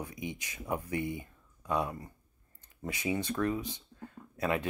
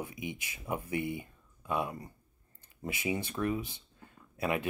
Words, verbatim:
of each of the um, machine screws, and I did